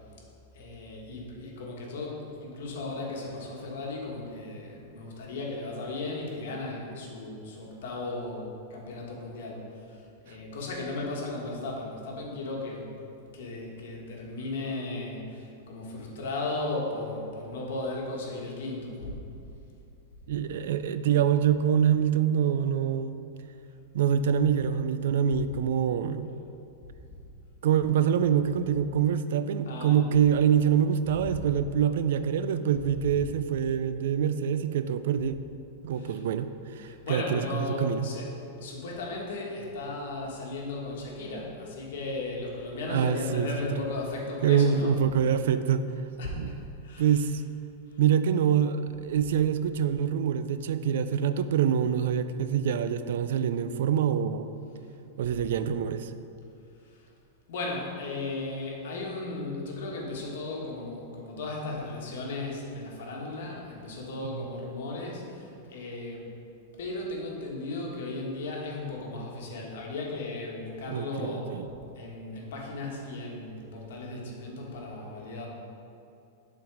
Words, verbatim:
Eh, y, y como que todo, incluso ahora que se pasó a Ferrari, como que me gustaría que le vaya bien y que gane su, su octavo campeonato mundial. Eh, cosa que no me pasa con Verstappen. Verstappen quiero que, que, que termine como frustrado por, por no poder conseguir el quinto. Y, eh, eh, digamos, yo con Hamilton no, no, no soy tan amiguero. Hamilton a mí como, como me pasa lo mismo que contigo con Verstappen, como Ah, que al inicio no me gustaba, después lo, lo aprendí a querer, después vi que se fue de Mercedes y que todo perdido. Como pues bueno, cada bueno, quien escoge su pero camino. se- supuestamente está saliendo con Shakira, así que los colombianos Ah, deberían sí, es tenerle un verdad. poco de afecto por eso, Un, un poco ¿no? de afecto. Pues mira que no, eh, sí había escuchado los rumores de Shakira hace rato, pero no, no sabía que si ya, ya estaban saliendo en forma o, o si seguían rumores. Bueno, eh, hay un, yo creo que empezó todo como, como todas estas relaciones de la farándula, empezó todo como rumores, eh, pero tengo entendido que hoy en día es un poco más oficial. Habría que Ok, ok. buscarlo en, en páginas y en portales de chismentos para validarlo.